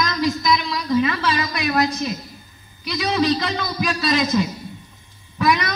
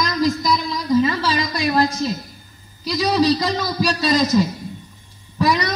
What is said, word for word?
વિસ્તારમાં ઘણા બાળકો એવા છે કે જેઓ વ્હીકલનો ઉપયોગ કરે છે, પણ